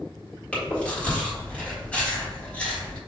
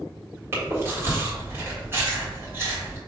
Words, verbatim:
(no speech)